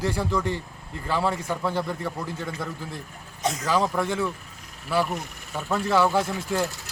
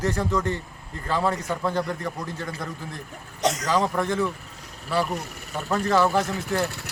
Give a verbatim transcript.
ఉద్దేశంతో ఈ గ్రామానికి సర్పంచ్ అభ్యర్థిగా పోటీ చేయడం జరుగుతుంది. ఈ గ్రామ ప్రజలు నాకు సర్పంచ్గా అవకాశం ఇస్తే